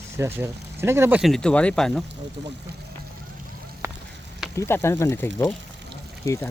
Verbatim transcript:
Sir, sir. Sino ka na ba dito? Wari pa, no? Oo, tumag ka. Kita tayo pa ni Tigbo? Kita.